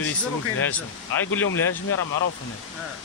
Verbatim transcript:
يسموه الهاشمي. غايقول لهم الهاشمي راه معروف هنا.